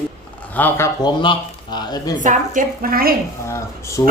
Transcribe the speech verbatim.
เอาครับผมเนาะอ่าเอ็ดมินสามเจ็ดมหาเฮงอ่า